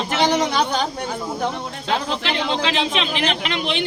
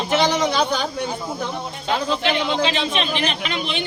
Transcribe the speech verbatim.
ఒక నిమిషం నిన్న మనం పోయింది.